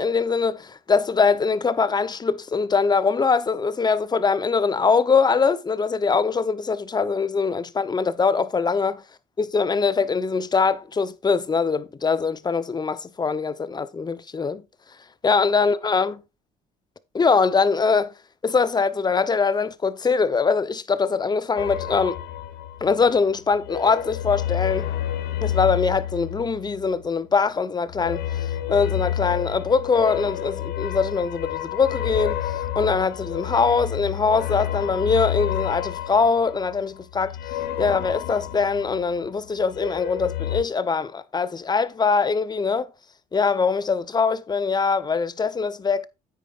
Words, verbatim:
in dem Sinne, dass du da jetzt in den Körper reinschlüpfst und dann da rumläufst. Das ist mehr so vor deinem inneren Auge alles. Ne? Du hast ja die Augen geschlossen und bist ja total so in diesem entspannten Moment. Das dauert auch voll lange, bis du im Endeffekt in diesem Status bist. Ne? Also da, da so Entspannungsübungen machst du vorher die ganze Zeit und alles Mögliche. Ne? Ja, und dann, äh, ja, und dann äh, ist das halt so, dann hat er da sein Prozedere. Weißt du, ich glaube, das hat angefangen mit, ähm, man sollte einen entspannten Ort sich vorstellen. Das war bei mir halt so eine Blumenwiese mit so einem Bach und so einer kleinen, äh, so einer kleinen äh, Brücke. Und dann ist, sollte man so über diese Brücke gehen. Und dann halt zu diesem Haus. In dem Haus saß dann bei mir irgendwie so eine alte Frau. Dann hat er mich gefragt, ja, wer ist das denn? Und dann wusste ich aus irgendeinem Grund, das bin ich. Aber als ich alt war irgendwie, ne? Ja, warum ich da so traurig bin? Ja, weil der Steffen ist weg.